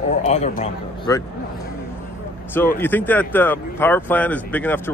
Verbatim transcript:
or other Broncos. Right. So you think that the power plant is big enough to